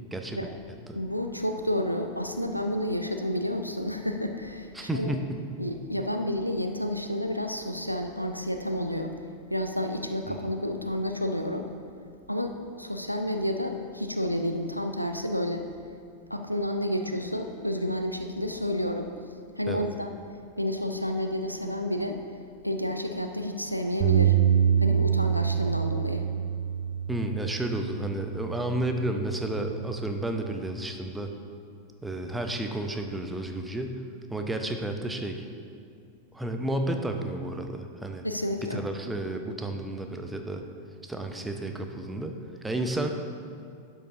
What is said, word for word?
Gerçek hayatta. Bu çok doğru. Aslında ben bunu yaşadım, biliyor musun? Bu ya ben biriyle yeni tanıştığımda biraz sosyal anksiyetem oluyor. Biraz daha içime Hı hı. kapanık ve utangaç oluyorum. Ama sosyal medyada hiç öyle değil. Tam tersi böyle. Aklımdan ne geçiyorsa özgüvenli bir şekilde söylüyorum. Yani o Evet. yüzden beni sosyal medyada seven biri beni gerçek hayatta hiç sevmeyebilir. Benim utangaçlığımdan dolayı. Hmm, ya şöyle olur hani ben anlayabiliyorum. Mesela atıyorum ben de biriyle yazıştığımda e, her şeyi konuşabiliyoruz özgürce. Ama gerçek hayatta şey hani muhabbet de akmıyor bu arada. Hani bir Kesinlikle. taraf e, utandığında biraz ya da işte anksiyeteye kapıldığında. Ya insan